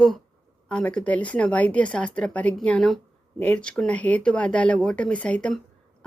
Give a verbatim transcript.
ఆమెకు తెలిసిన వైద్య శాస్త్ర పరిజ్ఞానం, నేర్చుకున్న హేతువాదాల ఓటమి సైతం